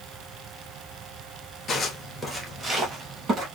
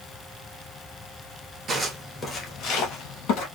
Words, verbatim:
(no speech)